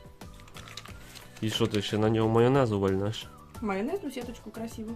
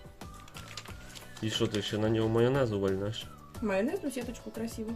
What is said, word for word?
І що ти ще на нього майонезу вальнеш? Майонезну сіточку красиво.